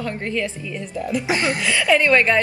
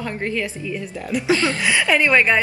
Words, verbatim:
hungry he has to eat his dad. Anyway, guys.